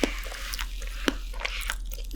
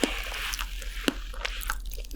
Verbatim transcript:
(no speech)